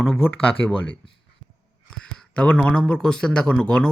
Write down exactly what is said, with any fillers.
গণভোট কাকে বলে? তারপর ন নম্বর কোশ্চেন দেখো, গণ